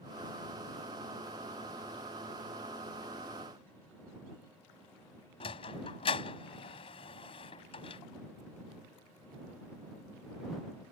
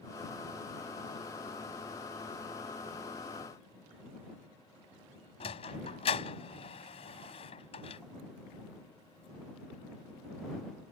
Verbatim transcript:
(no speech)